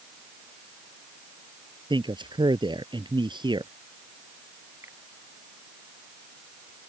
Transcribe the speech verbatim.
Think of her there and me here.